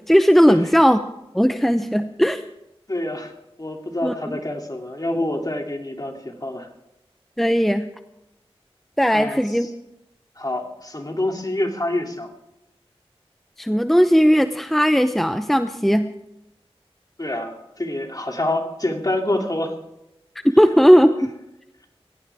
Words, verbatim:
这个是个冷笑，我感觉。对呀、啊，我不知道他在干什么，要不我再给你一道题好了。可以，再来一次机会。好，什么东西越擦越小？什么东西越擦越小？橡皮。对啊，这个也好像简单过头了。